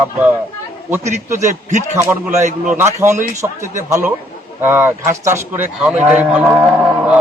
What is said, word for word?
অতিরিক্ত যে ফিট খাবারগুলো এগুলো না খাওয়ানোই সবচেয়ে ভালো, ঘাস চাষ করে খাওয়ানোটাই ভালো।